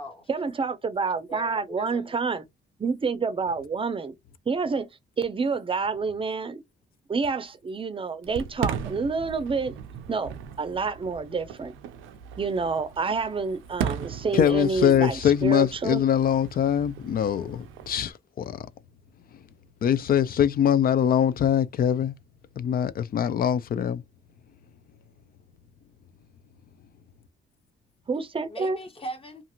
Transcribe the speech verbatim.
Kevin talked about God one time. You think about woman. He hasn't. If you're a godly man, we have. You know, they talk a little bit. No, a lot more different. You know, I haven't um seen Kevin any said like six months spiritual. isn't a long time. No, wow. They say six months not a long time, Kevin. It's not. It's not long for them. Who said that? Maybe Kevin.